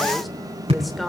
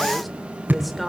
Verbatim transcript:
This